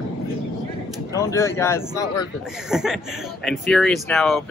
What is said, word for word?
Don't do it, guys. It's not worth it. And Fury's now open.